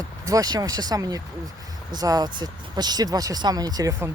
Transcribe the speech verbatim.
Два с чем часами не... За почти два часа мне телефон